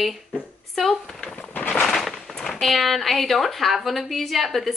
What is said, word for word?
soap. And I don't have one of these yet, but this